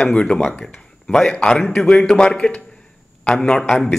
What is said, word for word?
I'm going to market. Why aren't you going to market? I'm not, I'm busy.